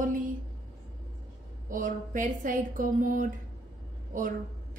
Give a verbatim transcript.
poly or Periside commode or